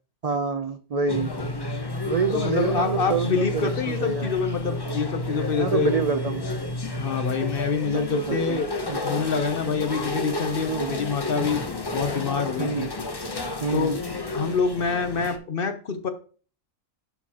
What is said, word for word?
हाँ, वही, वही तो मतलब आप आप बिलीव करते हो ये सब चीज़ों पे, मतलब ये सब चीज़ों पे? मैं तो बिलीव करता हूँ। हाँ भाई, मैं अभी मतलब जब से होने लगा ना भाई, अभी क्योंकि रिसेंटली वो मेरी माता भी बहुत बीमार हुई थी, तो हम लोग मैं मैं मैं खुद पर